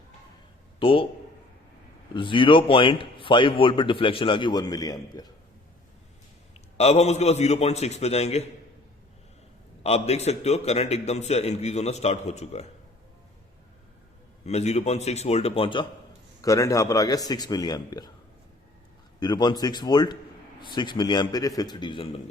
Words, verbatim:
तो zero point five volt पे deflection आ गई वन मिली एम्पियर। अब हम उसके बाद ज़ीरो पॉइंट सिक्स पे जाएंगे। आप देख सकते हो करंट एकदम से इंक्रीज होना स्टार्ट हो चुका है। मैं ज़ीरो पॉइंट सिक्स वोल्ट पे पहुंचा, करंट यहां पर आ गया six milli ampere. Zero point six volt, six milli ampere, ये फिफ्थ डिवीजन बन गया।